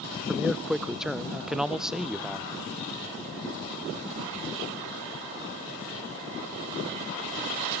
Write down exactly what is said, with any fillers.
From your quick return, I can almost say you have.